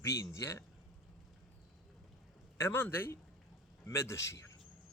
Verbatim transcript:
в Indie e mandej me dëshirë.